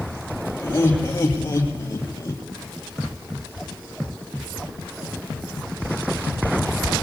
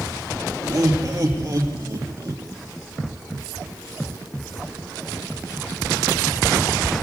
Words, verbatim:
(no speech)